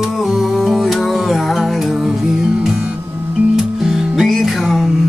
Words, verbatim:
your I love you become